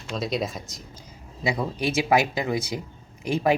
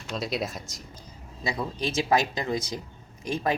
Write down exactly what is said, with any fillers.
তোমাদেরকে দেখাচ্ছি। দেখো এই যে পাইপটা রয়েছে, এই পাইপ